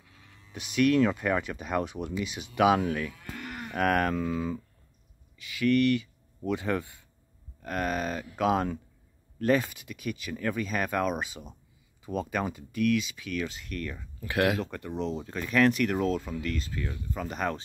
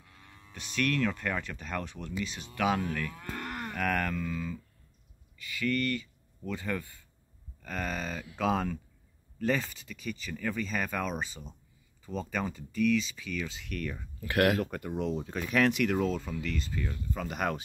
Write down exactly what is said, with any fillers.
the senior party of the house was Missus Donnelly. Um, she would have uh, gone, left the kitchen every half hour or so to walk down to these piers here, okay, to look at the road, because you can't see the road from these piers, from the house.